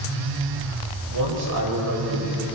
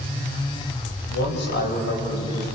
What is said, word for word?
Once I, I was late